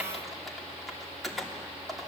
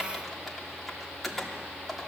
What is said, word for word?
(no speech)